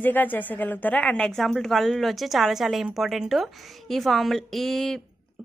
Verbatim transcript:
ఈజీగా చేసగలుగుతారు. And example twelve వచ్చి చాలా చాలా ఇంపార్టెంట్. ఈ ఫార్ములా ఈ